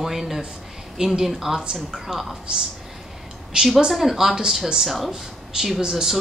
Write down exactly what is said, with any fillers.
of Indian arts and crafts. She wasn't an artist herself. She was a